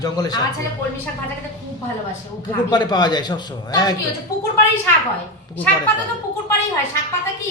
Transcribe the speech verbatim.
জঙ্গলের শাক। আমার ছেলে কলমি শাক ভাজা খেতে খুব ভালোবাসে। ও পুকুর পাড়ে পাওয়া যায় সব সময়। হ্যাঁ, পুকুর পাড়েই শাক হয়। শাক পাতা তো পুকুর পাড়েই হয়। শাক পাতা কি